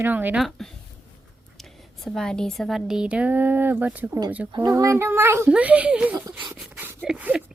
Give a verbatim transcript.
น้องเอ้ยเนาะสบายดีสวัสดีเด้อเบิดสุขุทุกคน